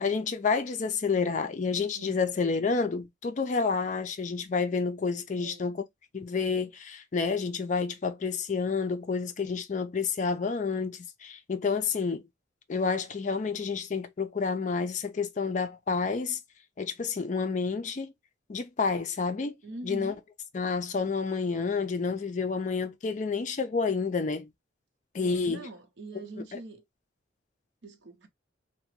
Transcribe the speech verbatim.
a gente vai desacelerar. E a gente desacelerando, tudo relaxa, a gente vai vendo coisas que a gente não consegue ver, né? A gente vai, tipo, apreciando coisas que a gente não apreciava antes. Então, assim, eu acho que realmente a gente tem que procurar mais essa questão da paz. É tipo assim, uma mente de paz, sabe? De não Uhum. pensar só no amanhã, de não viver o amanhã, porque ele nem chegou ainda, né? É, E não, e a gente. Desculpa.